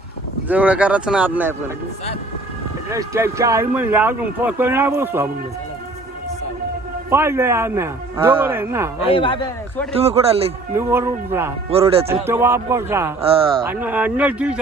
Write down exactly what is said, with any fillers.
जवळ करायचं नाद नाही पण त्याच्या आई म्हणले अजून पोहोचतो नाही बसला पाहिजे आम्ही जवळ आहे ना. तुम्ही कुठं आले? मी वरुडचा वरुड्याचा तो बाप करता आणि